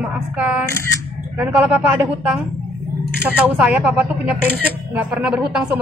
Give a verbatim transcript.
Maafkan. Dan kalau papa ada hutang, setahu saya papa tuh punya prinsip nggak pernah berhutang seumur